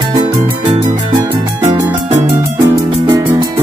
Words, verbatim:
(no speech)